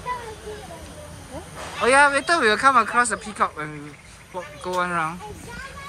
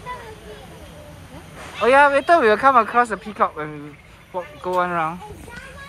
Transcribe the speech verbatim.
Oh yeah, we thought we will come across the peacock when we walk, go one round.